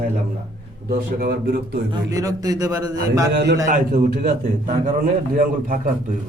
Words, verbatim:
পাইলাম না, দর্শক আবার বিরক্ত হইবে, বিরক্ত হইতে পারে যে বাড়তি লাইন ঠিক আছে, তার কারণে দুই আঙ্গুল ফাঁক রাখতে হইব।